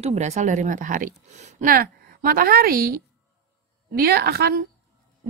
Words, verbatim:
itu berasal dari matahari. Nah, matahari dia akan